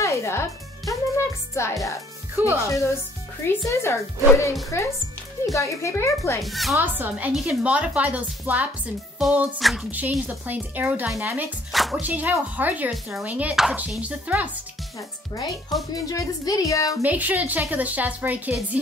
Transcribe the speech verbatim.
side up and the next side up. Cool. Make sure those creases are good and crisp. You got your paper airplane. Awesome, and you can modify those flaps and folds so you can change the plane's aerodynamics or change how hard you're throwing it to change the thrust. That's right. Hope you enjoyed this video. Make sure to check out the Shasberry Kids